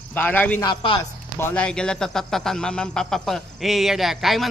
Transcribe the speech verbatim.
बारावी नापास, बोलाय गेलं तर तत्तान मामा पापा हे येड्या काय